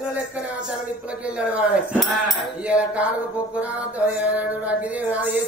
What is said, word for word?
లెక్కనే ఆ తన నిప్పులకి వెళ్ళాడు వాడే ఇలా కాలుకు పొక్కురా